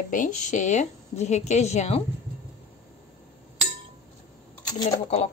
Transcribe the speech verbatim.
bem cheia de requeijão. Primeiro, vou colocar